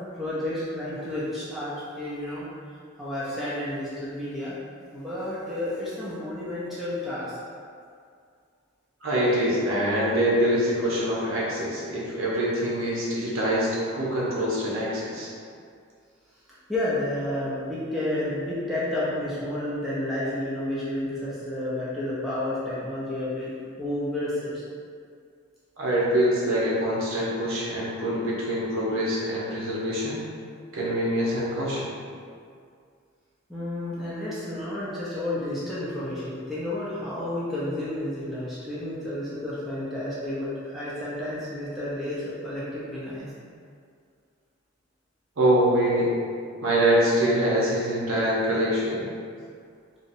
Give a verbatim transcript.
projects trying to extract, uh, you know, how I've said in digital media, but uh, it's a monumental task. Ah, it is. And then there is the question of access. If everything is digitized, who controls that access? Yeah, the big te- the big tech companies more than likely, you know, which brings us uh, back to the power of technology. Every who builds it. Uh, It feels like a constant push and pull between progress and preservation, convenience and caution. Mm, and it's not just about digital information. Think about how we consume music now. Streaming services are fantastic, but I sometimes miss the days of collective vinyls. Oh, really? My dad still has his entire collection.